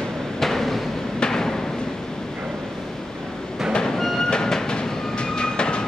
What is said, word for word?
(no speech)